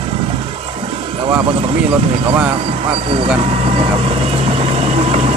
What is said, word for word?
แต่ว่าบนถนนมีรถนี่เขามามาคู่กันนะครับ